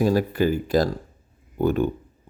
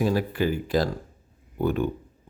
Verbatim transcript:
ഇങ്ങനെ കഴിക്കാൻ ഒരു